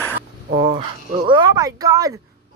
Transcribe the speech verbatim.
Oh, oh my God!